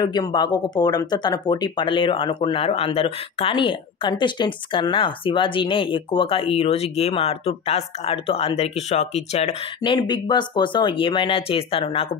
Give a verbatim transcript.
ఆరోగ్యం బాగోకపోవడంతో తన పోటీ పడలేరు అనుకున్నారు అందరూ. కానీ కంటెస్టెంట్స్ కన్నా శివాజీనే ఎక్కువగా ఈరోజు గేమ్ ఆడుతూ టాస్క్ ఆడుతూ అందరికీ షాక్ ఇచ్చాడు. నేను బిగ్ బాస్ కోసం ఏమైనా చేస్తాను, నాకు